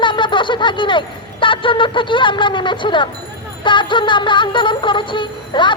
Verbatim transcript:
আমরা বসে থাকি নাই, তার জন্য থেকেই আমরা নেমেছিলাম, তার জন্য আমরা আন্দোলন করেছি।